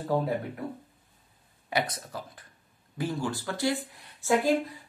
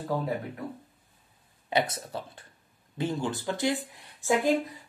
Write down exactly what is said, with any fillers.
account debit to X account, being goods purchase. Second,